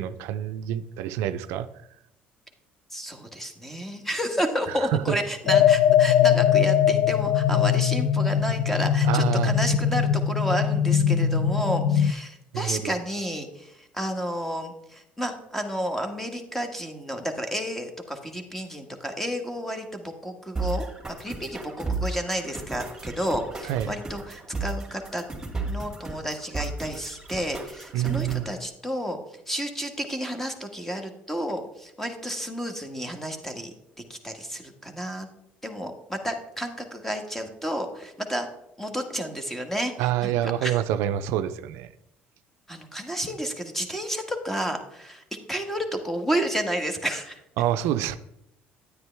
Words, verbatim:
の感じたりしないですか？そうですね。もうこれな長くやっていてもあまり進歩がないからちょっと悲あしくなるところはあるんですけれども、あ、なるほ確かど。にあのまああのアメリカ人のだから英とかフィリピン人とか英語を割と母国語、あ、フィリピン人母国語じゃないですかけどはい。割と使う方の友達がいたりして、うその人たん。ちと集中的に話す時があると割とスムーズに話したりできたりするかな。でもまた間隔が空いちゃうとまた戻っちゃうんですよね。ああ、いや、なんかわかります、わかります。そうですよね。あの悲しいんですけど自転車とか一回乗るとこう覚えるじゃないですか。ああ、そうです。